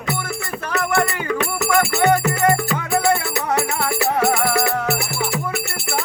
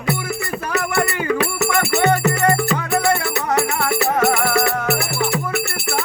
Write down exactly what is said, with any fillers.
मूर्ती सावळी रूप खोजे